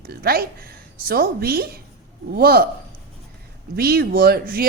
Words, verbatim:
right? So we were, we were really